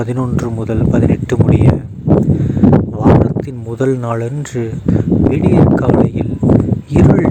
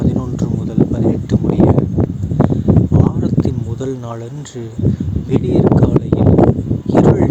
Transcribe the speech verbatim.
பதினொன்று முதல் பதினெட்டு முடிய வாரத்தின் முதல் நாளன்று விடியற் காலையில் இருள்